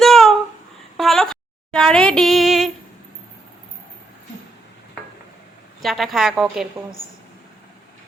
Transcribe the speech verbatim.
তো ভালো চা রেডি চাটা খায়া কাও কিরকম